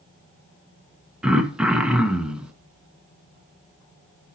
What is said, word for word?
(no speech)